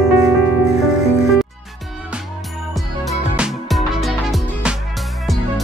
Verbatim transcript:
(no speech)